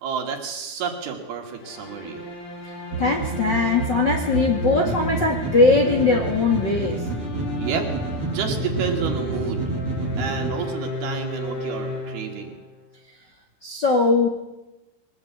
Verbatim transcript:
Oh, that's such a perfect summary. Thanks, thanks. Honestly, both formats are great in their own ways. Yep, just depends on the mood and also the time and what you're craving. So,